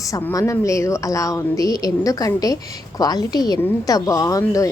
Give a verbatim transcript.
సంబంధం లేదు అలా ఉంది. ఎందుకంటే క్వాలిటీ ఎంత బాగుందో